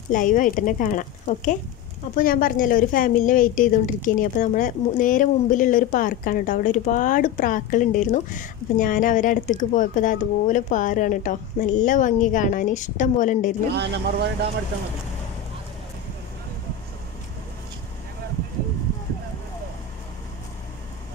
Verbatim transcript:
ലൈവായിട്ട് തന്നെ കാണാം. ഓക്കെ, അപ്പോൾ ഞാൻ പറഞ്ഞല്ലോ ഒരു ഫാമിലിനെ വെയിറ്റ് ചെയ്തുകൊണ്ടിരിക്കുകയാണ്. അപ്പോൾ നമ്മുടെ നേരെ മുമ്പിലുള്ളൊരു പാർക്കാണ് കേട്ടോ. അവിടെ ഒരുപാട് പ്രാക്കളുണ്ടായിരുന്നു. അപ്പോൾ ഞാൻ അവരുടെ അടുത്തേക്ക് പോയപ്പോൾ അത് അതുപോലെ പാറുകയാണ് കേട്ടോ. നല്ല ഭംഗി കാണാൻ, ഇഷ്ടം പോലെ ഉണ്ടായിരുന്നു.